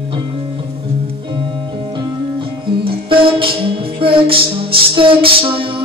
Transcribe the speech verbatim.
Back in the bricks on the sticks, so you